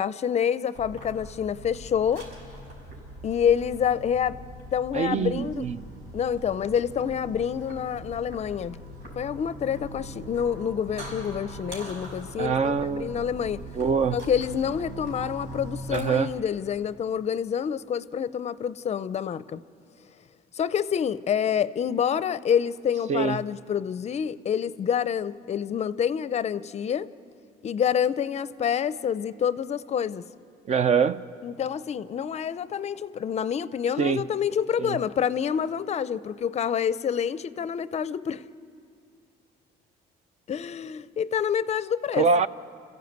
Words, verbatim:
carro chinês, a fábrica na China fechou e eles estão reabrindo... Aí... Não, então, mas eles estão reabrindo na, na Alemanha. Foi alguma treta com a China, no, no governo, com o governo chinês, alguma coisa assim, eles ah, estão reabrindo na Alemanha. Boa. Só que eles não retomaram a produção uhum. ainda, eles ainda estão organizando as coisas para retomar a produção da marca. Só que assim, é, embora eles tenham Sim. parado de produzir, eles, garan- eles mantêm a garantia e garantem as peças e todas as coisas. Uhum. Então, assim, não é exatamente, um, na minha opinião, Sim. não é exatamente um problema. Para mim é uma vantagem, porque o carro é excelente e está na metade do preço. E está na metade do preço. Claro.